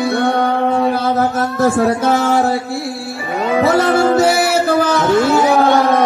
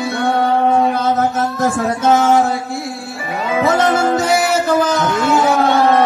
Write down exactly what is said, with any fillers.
राधाकांत सरकार की बोला